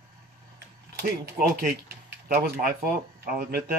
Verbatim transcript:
Okay, that was my fault. I'll admit that.